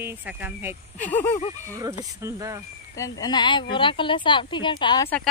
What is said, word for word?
साकाम hedge बुरो दिसुन दो ना बुरा कले साब ठीक है साकाम